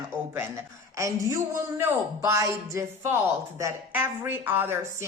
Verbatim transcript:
open. And you will know by default that every other single